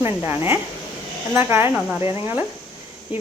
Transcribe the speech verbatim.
ാണേ. എന്നാൽ കാരണം ഒന്നറിയാം നിങ്ങൾ,